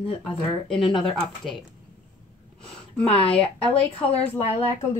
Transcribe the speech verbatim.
The other in another update. My L A Colors Lilac Illusion